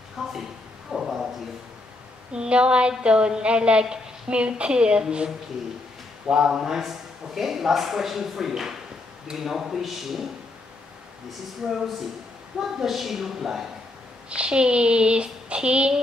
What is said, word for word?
Coffee. How about you? No, I don't. I like milk tea. Milk tea. Wow, nice. Okay, last question for you. Do you know who is she? This is Rosie. What does she look like? She's teen.